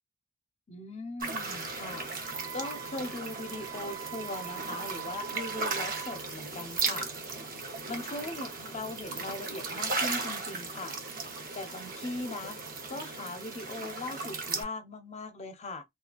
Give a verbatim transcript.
อืมค่ะก็เคยดูวิดีโอทัวร์นะคะหรือว่ารีวิวไลฟ์สดเหมือนกันค่ะมันช่วยให้เราเห็นรายละเอียดมากขึ้นจริงๆค่ะแต่บางที่นะก็หาวิดีโอล่าสุดยากมากๆเลยค่ะ